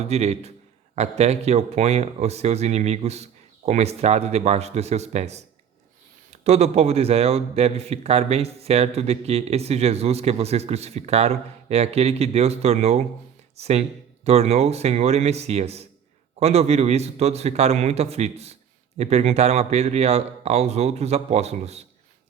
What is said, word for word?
direito, até que eu ponha os seus inimigos como estrado debaixo dos seus pés. Todo o povo de Israel deve ficar bem certo de que esse Jesus que vocês crucificaram é aquele que Deus tornou, sem, tornou Senhor e Messias. Quando ouviram isso, todos ficaram muito aflitos e perguntaram a Pedro e a, aos outros apóstolos: